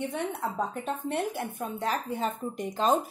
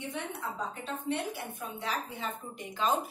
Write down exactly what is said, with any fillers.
given a bucket of milk, and from that we have to take out